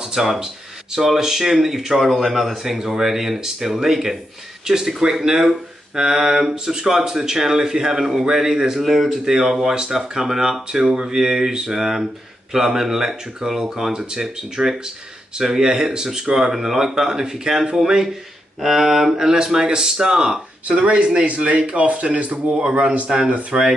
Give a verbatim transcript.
times. So I'll assume that you've tried all them other things already and it's still leaking. Just a quick note, um, subscribe to the channel if you haven't already. There's loads of D I Y stuff coming up, tool reviews, um, plumbing, electrical, all kinds of tips and tricks. So yeah, hit the subscribe and the like button if you can for me, um, and let's make a start. So the reason these leak often is the water runs down the thread.